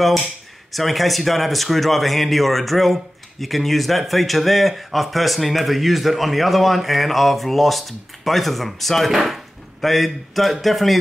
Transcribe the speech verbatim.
well. So in case you don't have a screwdriver handy or a drill, you can use that feature there. I've personally never used it on the other one and I've lost both of them. So they definitely